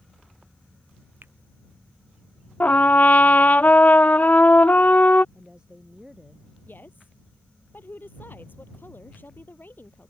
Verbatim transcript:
And as they neared it... Yes? But who decides what color shall be the reigning color?